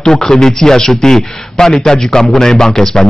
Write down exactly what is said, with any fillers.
taux crédit acheté par l'État du Cameroun à une banque espagnole.